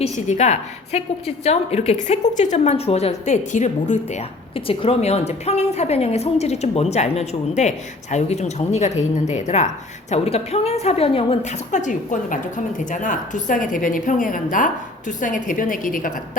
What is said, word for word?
B, C, D가 세 꼭지점, 이렇게 세 꼭지점만 주어졌을 때 D를 모를 때야. 그치? 그러면 이제 평행사변형의 성질이 좀 뭔지 알면 좋은데, 자, 여기 좀 정리가 돼 있는데, 얘들아. 자, 우리가 평행사변형은 다섯 가지 요건을 만족하면 되잖아. 두 쌍의 대변이 평행한다. 두 쌍의 대변의 길이가 같다.